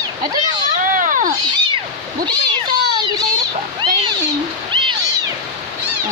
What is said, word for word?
Ito na nga! Buti pa isa, hindi mahirap pa kainin.